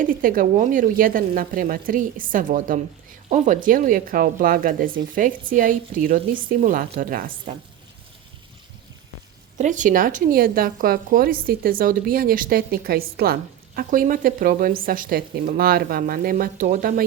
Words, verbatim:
Sredite ga u omjeru jedan naprema tri sa vodom. Ovo djeluje kao blaga dezinfekcija i prirodni stimulator rasta. Treći način je da ga koristite za odbijanje štetnika iz tla. Ako imate problem sa štetnim larvama, nematodama